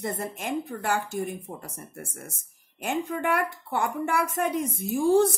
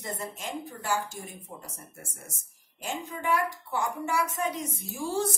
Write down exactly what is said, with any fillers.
as an end product during photosynthesis. End product, carbon dioxide is used